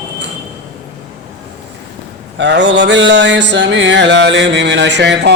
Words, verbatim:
أعوذ بالله السميع العليم من الشيطان